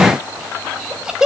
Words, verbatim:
(no speech)